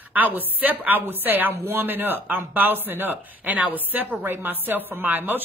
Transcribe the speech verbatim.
I would separ- I would say I'm warming up, I'm bossing up, and I would separate myself from my emotions.